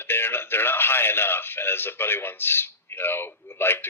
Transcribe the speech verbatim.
they're not, they're not high enough, as a buddy once, you know, would like to